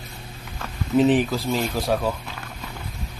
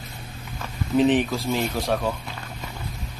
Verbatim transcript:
Minikos-mikos ako.